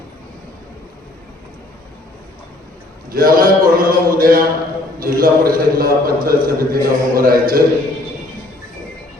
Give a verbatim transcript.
ज्याला कोणाला उद्या जिल्हा परिषदला पंचायत समितीला उभं राहायचं